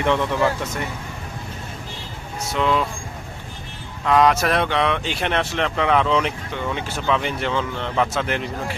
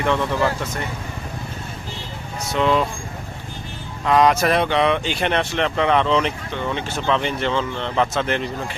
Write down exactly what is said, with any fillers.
তত বাড়তেছে। সো আচ্ছা যাই হোক, এখানে আসলে আপনারা আরও অনেক অনেক কিছু পাবেন, যেমন বাচ্চাদের বিভিন্ন